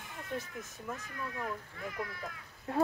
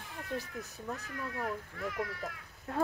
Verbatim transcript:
そしてしましま顔ですね、猫みたい。